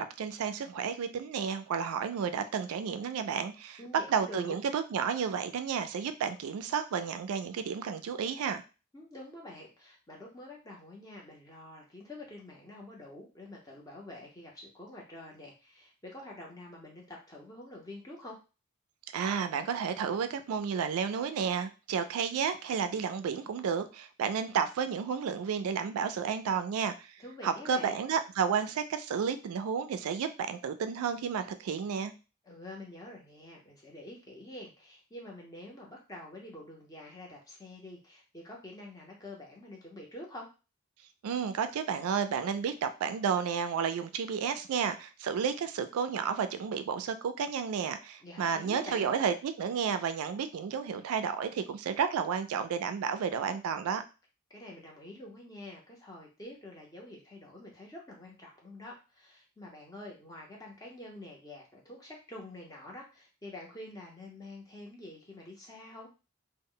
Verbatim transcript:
Tập trên trang sức khỏe uy tín nè, hoặc là hỏi người đã từng trải nghiệm đó nha bạn. Ừm, Bắt vậy đầu cũng từ những được. cái bước nhỏ như vậy đó nha, sẽ giúp bạn kiểm soát và nhận ra những cái điểm cần chú ý ha. Ừm, đúng đó bạn. Mà lúc mới bắt đầu á nha, mình lo là kiến thức ở trên mạng nó không có đủ để mà tự bảo vệ khi gặp sự cố ngoài trời nè. Vậy có hoạt động nào mà mình nên tập thử với huấn luyện viên trước không? À, bạn có thể thử với các môn như là leo núi nè, chèo kayak hay là đi lặn biển cũng được. Bạn nên tập với những huấn luyện viên để đảm bảo sự an toàn nha. Thú vị Học nhé cơ bạn. bản đó và quan sát cách xử lý tình huống thì sẽ giúp bạn tự tin hơn khi mà thực hiện nè. Ừ, mình nhớ rồi nè, mình sẽ để ý kỹ hen. Nhưng mà mình nếu mà bắt đầu với đi bộ đường dài hay là đạp xe đi, thì có kỹ năng nào nó cơ bản mà nên chuẩn bị trước không? Ừm, có chứ bạn ơi, bạn nên biết đọc bản đồ nè, hoặc là dùng giê pê ét nha, xử lý các sự cố nhỏ và chuẩn bị bộ sơ cứu cá nhân nè. Giờ hợp Mà lý nhớ nha theo bạn. dõi thời tiết nữa nha và nhận biết những dấu hiệu thay đổi thì cũng sẽ rất là quan trọng để đảm bảo về độ an toàn đó. Cái này mình đồng ý luôn á nha. Cái thời tiết rồi là dấu hiệu thay đổi mình thấy rất là quan trọng luôn đó. Mà bạn ơi, ngoài cái băng cá nhân nè, gạt, rồi thuốc sát trùng này nọ đó, thì bạn khuyên là nên mang thêm gì khi mà đi xa không?